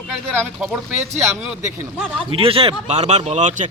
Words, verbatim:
আমি খবর পেয়েছি, আমিও দেখে নেব। ভিডিও সাহেব বারবার বলা হচ্ছে